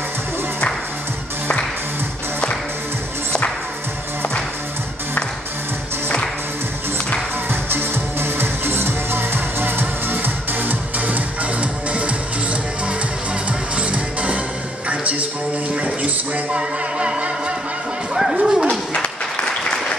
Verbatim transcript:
Just wanna make you sweat.